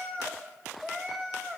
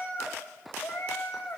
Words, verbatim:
(no speech)